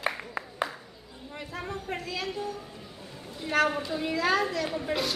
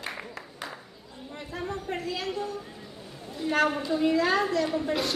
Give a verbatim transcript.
Estamos perdiendo la oportunidad de competir.